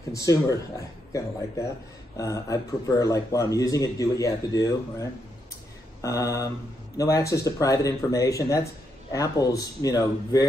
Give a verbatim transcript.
consumer, I kind of like that. Uh, I prefer, like, when I'm using it, do what you have to do, right? Um, no access to private information. That's Apple's, you know, very